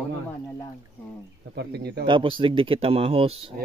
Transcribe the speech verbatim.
Ano man na lang. Hmm. Sa parting ito. Tapos digdikit tamahos.